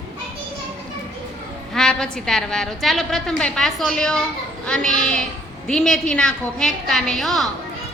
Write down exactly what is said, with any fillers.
હા પછી તાર વારો. ચાલો પ્રથમભાઈ પાસો લ્યો અને ધીમેથી નાખો, ફેંકતા નહીં હો.